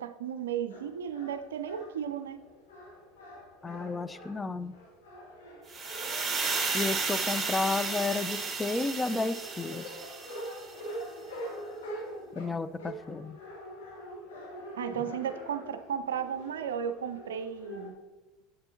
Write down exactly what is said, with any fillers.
Tá com um mesinho e não deve ter nem um quilo, né? Ah, eu acho que não. E esse que eu comprava era de seis a dez quilos. Da minha outra cachorra. Ah, então você ainda compra, comprava um maior. Eu comprei